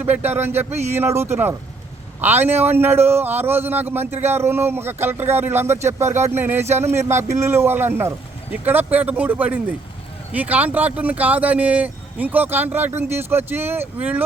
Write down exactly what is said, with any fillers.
పెట్టారని చెప్పి ఈయన అడుగుతున్నారు. ఆయన ఏమంటున్నాడు, ఆ రోజు నాకు మంత్రి గారును కలెక్టర్ గారు వీళ్ళందరూ చెప్పారు కాబట్టి నేను వేసాను, మీరు నా బిల్లులు ఇవ్వాలంటున్నారు. ఇక్కడ పీటమూడి పడింది. ఈ కాంట్రాక్టర్ని కాదని ఇంకో కాంట్రాక్టర్ని తీసుకొచ్చి వీళ్ళు